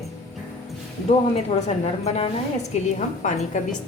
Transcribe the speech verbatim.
dough हमें थोड़ा सा नरम बनाना है, इसके लिए हम पानी का भी